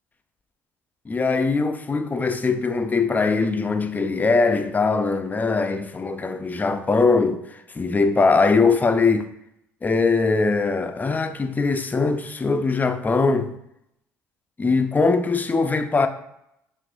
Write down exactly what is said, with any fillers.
E aí eu fui, conversei, perguntei para ele de onde que ele era e tal, né, né? Aí ele falou que era do Japão e veio para. Aí eu falei, é, ah, que interessante, o senhor é do Japão. E como que o senhor veio para